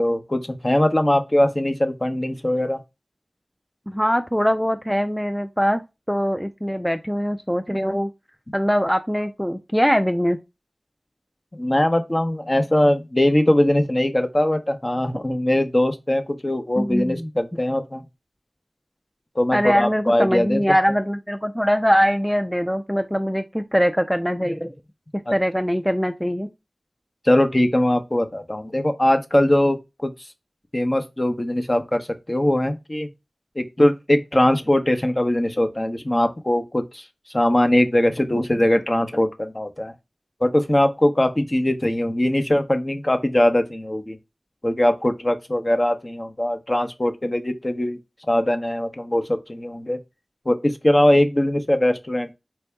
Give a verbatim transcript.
तो कुछ है मतलब आपके पास इनिशियल फंडिंग्स वगैरह? हाँ, थोड़ा बहुत है मेरे पास, तो इसलिए बैठी हुई हूँ, सोच रही हूँ। मतलब आपने कु- किया है बिजनेस? मैं मतलब ऐसा डेली तो बिजनेस नहीं करता, बट हाँ मेरे दोस्त हैं कुछ, वो बिजनेस करते हैं मतलब, तो मैं अरे थोड़ा यार, मेरे आपको को समझ आइडिया दे नहीं आ रहा। सकता हूँ। मतलब मेरे को थोड़ा सा आइडिया दे दो कि मतलब मुझे किस तरह का करना चाहिए, किस तरह का नहीं करना चाहिए। चलो ठीक है, मैं आपको बताता हूँ। देखो आजकल जो कुछ फेमस जो बिजनेस आप कर सकते हो वो है कि एक तो एक ट्रांसपोर्टेशन का बिजनेस होता है, जिसमें आपको कुछ सामान एक जगह से दूसरी जगह ट्रांसपोर्ट करना होता है। बट उसमें आपको काफ़ी चीज़ें चाहिए होंगी, इनिशियल फंडिंग काफ़ी ज़्यादा चाहिए होगी, क्योंकि आपको ट्रक्स वगैरह चाहिए होगा, ट्रांसपोर्ट के लिए जितने भी साधन है मतलब वो सब चाहिए होंगे। और इसके अलावा एक बिजनेस है रेस्टोरेंट।